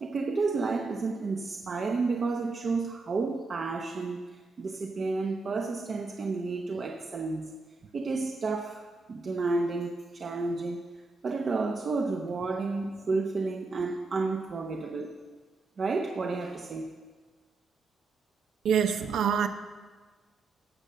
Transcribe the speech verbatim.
A cricketer's life isn't inspiring because it shows how passion, discipline, and persistence can lead to excellence. It is tough, demanding, challenging, but it also rewarding, fulfilling, and unforgettable. Right? What do you have to say? Yes, uh,